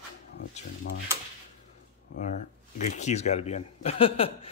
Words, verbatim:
I'll turn them on. Or the key's got to be in.